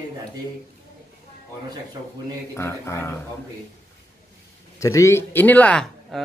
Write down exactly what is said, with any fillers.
Jadi inilah